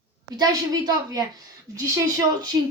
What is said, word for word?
Witajcie widzowie w dzisiejszym odcinku.